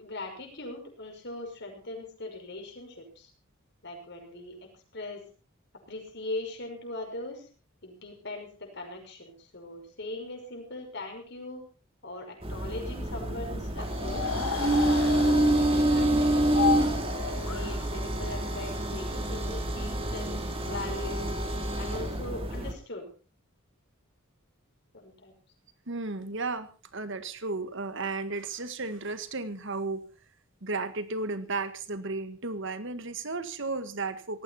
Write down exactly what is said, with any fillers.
Gratitude also strengthens the relationships. Like when we express appreciation to others, it deepens the connection. So, saying a simple thank you or acknowledging someone's effort creates a ripple effect, making people feel seen, valued, and also understood sometimes. Hmm, yeah, uh, that's true. Uh, and it's just interesting how gratitude impacts the brain too. I mean, research shows that focus